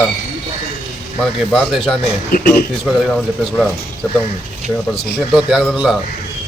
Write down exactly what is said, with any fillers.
మనకి భారతదేశాన్ని తీసుకోగలిగామని చెప్పేసి కూడా చెప్పడం జరిగిన పరిస్థితి ఉంది. ఎంతో త్యాగదనుల